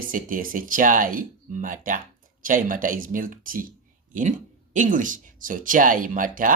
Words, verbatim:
teese chai mata. Chai mata is milk tea in English. So chai mata